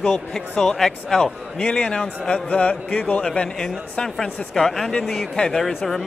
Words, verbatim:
Google Pixel X L, newly announced at the Google event in San Francisco and in the U K. There is a